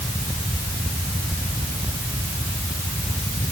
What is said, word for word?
(no speech)